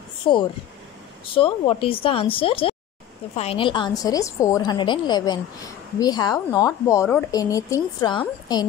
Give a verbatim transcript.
four. So what is the answer? The final answer is four hundred eleven. We have not borrowed anything from any